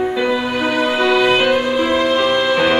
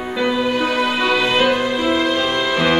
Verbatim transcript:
(no speech)